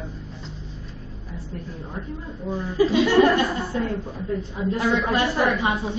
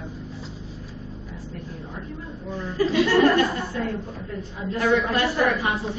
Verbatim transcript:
As making an argument, or say, I'm just, a request for a consultation.